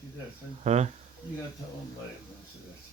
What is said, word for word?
Gidersen ha? Bir yatağın var evden seversin.